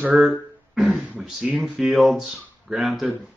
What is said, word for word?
hurt. We've seen Fields, granted,